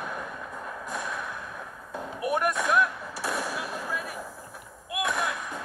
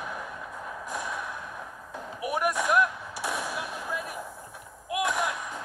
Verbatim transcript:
Orders, sir.